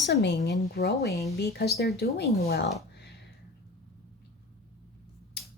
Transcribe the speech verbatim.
blossoming and growing because they're doing well.